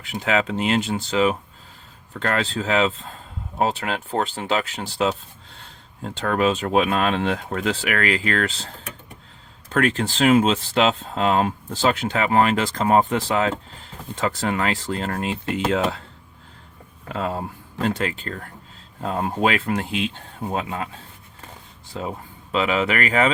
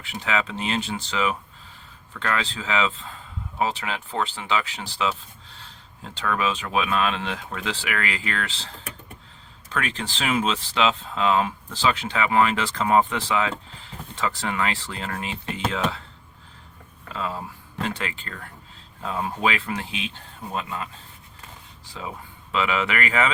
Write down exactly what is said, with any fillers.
tap in the engine, so for guys who have alternate forced induction stuff in turbos or whatnot, and the, where this area here is pretty consumed with stuff, um, the suction tap line does come off this side and tucks in nicely underneath the uh, um, intake here, um, away from the heat and whatnot. So, but uh, there you have it.